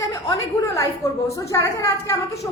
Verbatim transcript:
আমি অনেকগুলো লাইভ করবো। সো যারা যারা আজকে আমাকে